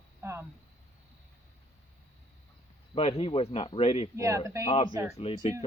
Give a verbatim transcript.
Um, but he was not ready for yeah, it, obviously, because